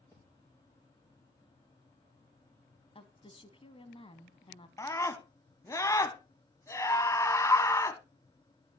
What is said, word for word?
of the superior man, the map. Ah! Ah!